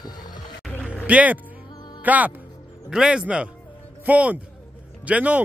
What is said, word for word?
Piept, cap, gleznă, fund, genunchi.